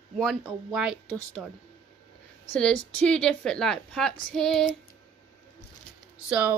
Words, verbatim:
want a white dust on. So there's two different like packs here. So